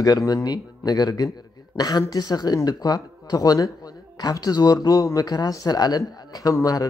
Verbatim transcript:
ገርመኒ ነገር ግን ንሓንቲ ሰኽ እንድኳ ተኾነ ካብቲ ዝወርዶ መከራ ሰልዓለም ከማር